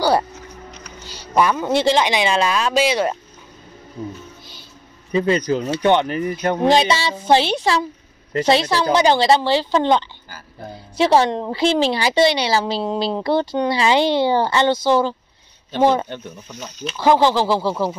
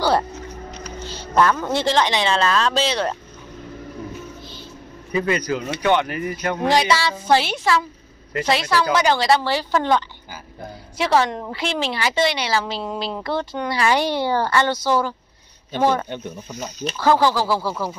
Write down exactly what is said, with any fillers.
rồi ạ. Tám như cái loại này là lá B rồi ạ. Ừ. Thế về xưởng nó chọn đấy theo người ta sấy xong, sấy, sấy xong, xong bắt đầu người ta mới phân loại. À, à. Chứ còn khi mình hái tươi này là mình mình cứ hái aloso thôi. Em, Mua... tưởng, em tưởng nó phân loại trước. Không không không không không không.